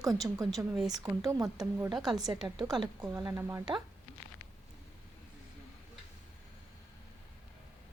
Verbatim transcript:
కొంచెం కొంచెం వేసుకుంటూ మొత్తం కూడా కలిసేటట్టు కలుపుకోవాలన్నమాట.